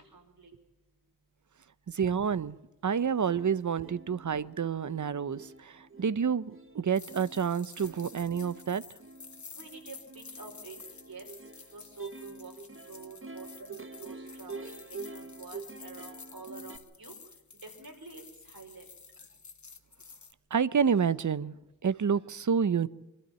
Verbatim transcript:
Zion, I have always wanted to hike the Narrows. Did you get a chance to go any of that? We did a bit of it, yes. It was so cool walking through the water, those traveling windows was around all around you. Definitely its highlight. I can imagine. It looks so unique.